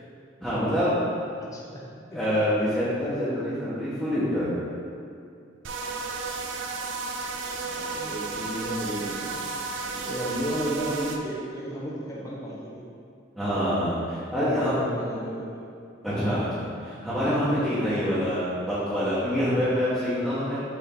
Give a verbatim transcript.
हाँ, मतलब अच्छा। अ, दिसंबर, जनवरी, फरवरी फुल एन्जॉय। ओके, ये मैं नहीं कर पाया। श्योर, ये वाला गाना मुझे ए एकदम से खतरनाक बात लगी। हाँ, अरे ये हम, वाला गाना नहीं करता। अच्छा अच्छा, हमारे वहाँ पे नहीं था ये वाला बंक वाला, क्योंकि हमें, मैं सही बताऊँ, हमें